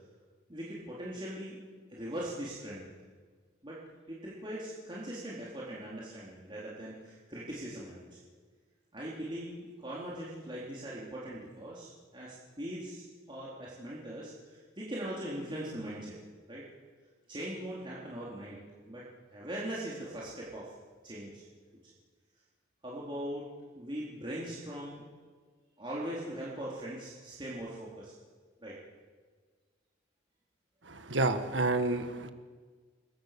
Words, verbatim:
We can potentially reverse this trend, but it requires consistent effort and understanding rather than criticism, I would say. I believe conversations like this are important because, as peers or as mentors, we can also influence the mindset, right? Change won't happen overnight, but awareness is the first step of change. How about we brainstorm always to help our friends stay more focused, right? Yeah, and